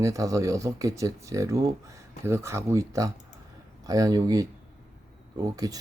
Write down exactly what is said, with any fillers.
다섯, 여섯 개째로 계속 가고 있다. 과연 여기 이렇게